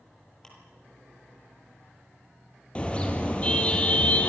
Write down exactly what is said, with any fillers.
(no speech)